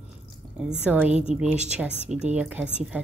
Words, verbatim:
زایدی بهش چسبیده یا کثیف